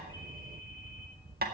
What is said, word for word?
(no speech)